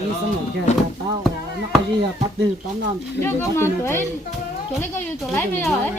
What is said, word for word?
Xong rồi tao nó cái gì là bắt từ tao làm. Nhưng mà tuổi tuổi lấy cái gì tuổi lấy bây giờ ấy.